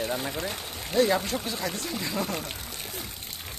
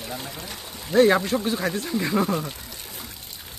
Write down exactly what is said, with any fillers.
রান্না করে এই আপনি সব কিছু খাইতেছেন কেন?